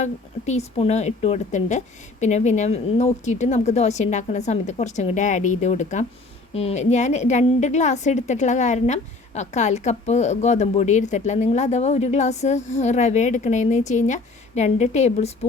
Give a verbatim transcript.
Teaspoon ഇട്ട് കൊടുത്തിട്ടുണ്ട്. പിന്നെ പിന്നെ നോക്കിയിട്ട് നമുക്ക് ദോശ ഉണ്ടാക്കുന്ന സമയത്ത് കുറച്ചും കൂടി ആഡ് ചെയ്ത് കൊടുക്കാം. ഞാൻ രണ്ട് ഗ്ലാസ് എടുത്തിട്ടുള്ള കാരണം കാൽ കപ്പ് ഗോതമ്പ് പൊടി എടുത്തിട്ടില്ല. നിങ്ങൾ അഥവാ ഒരു ഗ്ലാസ് റവ എടുക്കണമെന്ന് വെച്ച് കഴിഞ്ഞാൽ രണ്ട് ടേബിൾ സ്പൂൺ